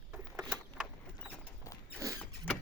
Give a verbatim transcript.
(no speech)